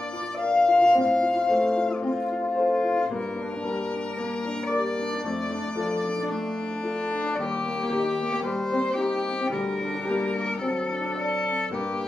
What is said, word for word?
(no speech)